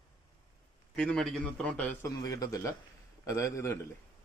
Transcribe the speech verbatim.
ഇന്ന് മേടിക്കുന്ന ഇത്രയും ടേസ്റ്റ് ഒന്നും ഇത് കിട്ടത്തില്ല. അതായത് ഇത് കണ്ടില്ലേ,